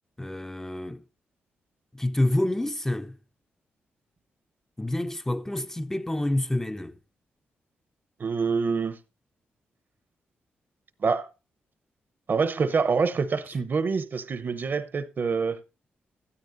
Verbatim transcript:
euh, qui te vomissent ou bien qui soient constipés pendant une semaine? Hum, bah, en vrai, je préfère, en vrai, je préfère qu'ils me vomissent parce que je me dirais peut-être. euh,